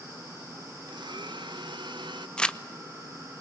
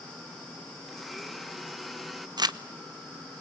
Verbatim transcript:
(no speech)